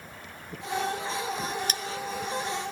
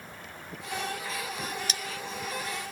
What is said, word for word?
(no speech)